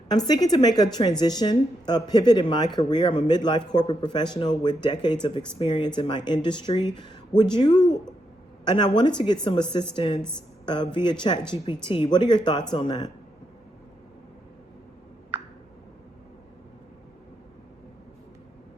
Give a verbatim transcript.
I'm seeking to make a transition, a pivot in my career. I'm a midlife corporate professional with decades of experience in my industry. Would you, and I wanted to get some assistance uh, via Chat G P T. What are your thoughts on that?